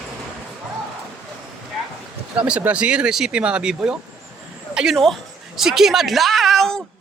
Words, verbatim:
Kami sa Brazil, recipe mga kabiboy, oh. Ayun, oh, si Kim Adlaw!